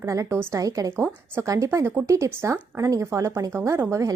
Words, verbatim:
நல்லா டோஸ்ட் ஆகி கிடைக்கும். ஸோ கண்டிப்பாக இந்த குட்டி டிப்ஸ் தான், ஆனால் நீங்கள் ஃபாலோ பண்ணிக்கோங்க, ரொம்பவே